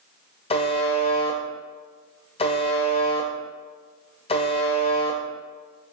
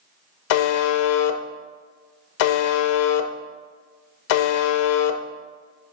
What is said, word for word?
(no speech)